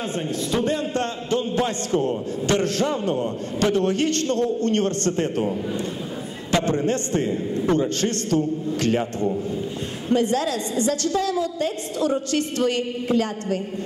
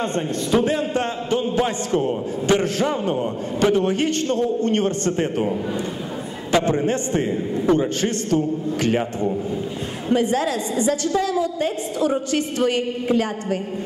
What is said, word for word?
студента Донбаського державного педагогічного університету та принести урочисту клятву. Ми зараз зачитаємо текст урочистої клятви.